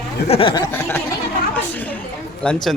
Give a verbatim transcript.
lunch